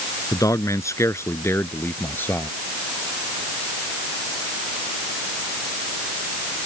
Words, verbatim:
The dogman scarcely dared to leave my side.